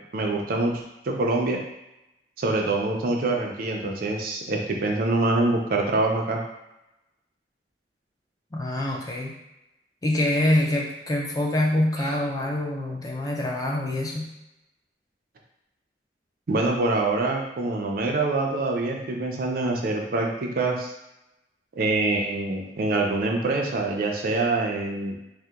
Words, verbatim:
me gusta mucho Colombia, sobre todo me gusta mucho Barranquilla, entonces estoy pensando más en buscar trabajo acá. Ah, ok. ¿Y qué, qué, qué enfoque has buscado, algo como temas de trabajo y eso? Bueno, por ahora, como no me he graduado todavía, estoy pensando en hacer prácticas eh, en alguna empresa, ya sea en